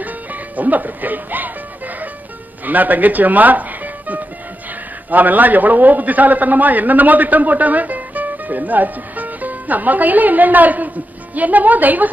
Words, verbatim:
ரொம்ப திருப்தி. என்ன தங்கச்சி அம்மா, அவெல்லாம் எவ்வளவோ புத்திசாலித்தனமா என்னென்னமோ திட்டம் போட்டாமே, என்ன ஆச்சு? நம்ம கையில என்னென்ன இருக்கு? என்னமோ தெய்வ